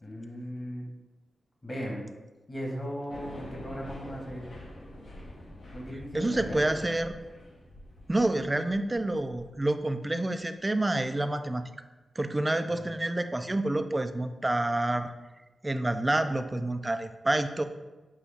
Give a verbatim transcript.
Mm, ve, ¿y eso en qué programa puedo hacer? Muy difícil Eso de se puede hacer. hacer. No, realmente lo, lo complejo de ese tema es la matemática, porque una vez vos tenés la ecuación, vos lo puedes montar en MATLAB, lo puedes montar en Python,